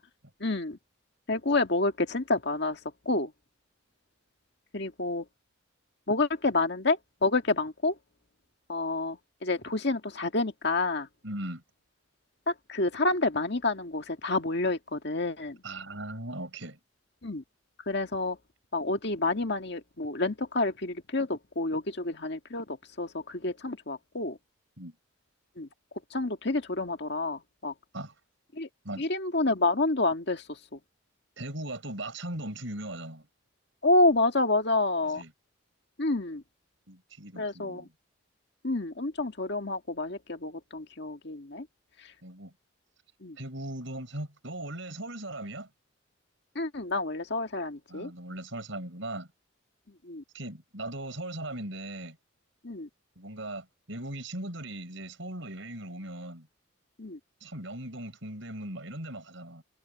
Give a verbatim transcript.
음. 대구에 먹을 게 진짜 많았었고, 그리고 먹을 게 많은데, 먹을 게 많고, 어, 이제 도시는 또 작으니까, 음. 딱 그 사람들 많이 가는 곳에 다 몰려 있거든. 아, 오케이. 음. 그래서 막 어디 많이 많이 뭐 렌터카를 빌릴 필요도 없고, 여기저기 다닐 필요도 없어서 그게 참 좋았고, 음. 음. 곱창도 되게 저렴하더라. 막 아, 일, 맞아. 일 인분에 만 원도 안 됐었어. 대구가 또 막창도 엄청 유명하잖아. 오, 맞아, 맞아. 그지? 음. 튀기도 그래서, 부르고. 음, 엄청 저렴하고 맛있게 먹었던 기억이 있네. 대구. 음. 대구도 한번 생각, 너 원래 서울 사람이야? 음, 난 원래 서울 아, 사람이지. 너 원래 서울 사람이구나. 음, 특히 나도 서울 사람인데 음, 뭔가 외국인 친구들이 이제 서울로 여행을 오면 음, 참 명동, 동대문 막 이런 데만 가잖아.